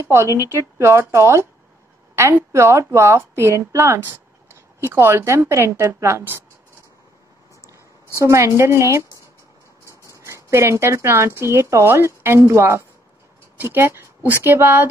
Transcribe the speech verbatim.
pollinated pure tall and pure dwarf parent plants. He called them parental plants. So Mendel ने parental plant लिए tall and dwarf, ठीक है. उसके बाद